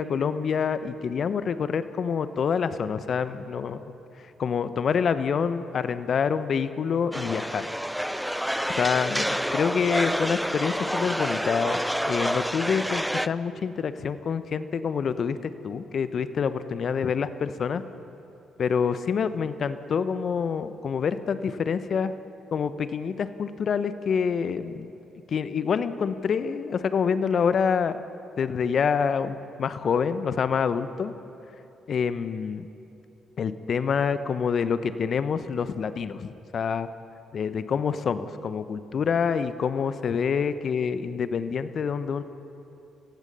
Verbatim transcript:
a Colombia y queríamos recorrer como toda la zona, o sea, no, como tomar el avión, arrendar un vehículo y viajar. O sea, creo que fue una experiencia súper bonita. Eh, no tuve quizás mucha interacción con gente como lo tuviste tú, que tuviste la oportunidad de ver las personas, pero sí me, me encantó como, como ver estas diferencias como pequeñitas culturales que, que igual encontré, o sea, como viéndolo ahora desde ya más joven, o sea, más adulto, eh, el tema como de lo que tenemos los latinos, o sea, De, de cómo somos como cultura y cómo se ve que independiente de donde uno